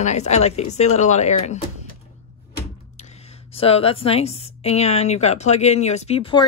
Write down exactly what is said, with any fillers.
Nice. I like these. They let a lot of air in. So that's nice. And you've got plug-in U S B port.